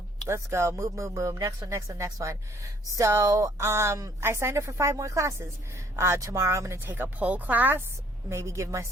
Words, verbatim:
Let's go. Move, move, move. Next one, next one, next one. So um, I signed up for five more classes. Uh, tomorrow I'm going to take a pole class, maybe give myself